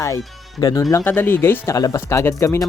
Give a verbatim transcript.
Ganun lang kadali guys, nakalabas kagad kami ng